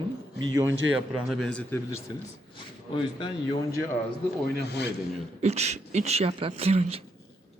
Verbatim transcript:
bir yonca yaprağına benzetebilirsiniz. O yüzden yonca ağızlı oynahoya deniyordu. Üç, üç yapraklı yonca.